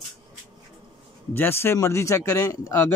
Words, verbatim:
जैसे मर्जी चेक करें। अगर